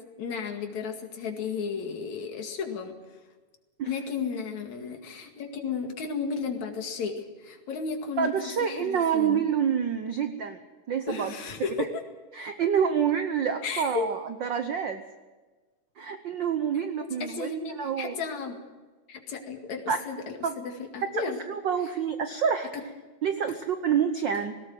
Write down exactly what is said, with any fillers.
نعم، لدراسة هذه الشبهة. لكن لكن كان مملا بعض الشيء، ولم يكن بعض الشيء إنه حديثا. ممل جدًا، ليس بعض الشيء. إنه ممل لأقصى الدرجات، إنه ممل التلميذ وإنه حتى حتى الأستاذ الأستاذة في حتى الأخير أسلوبه في الشرح لقد ليس أسلوبًا ممتعًا.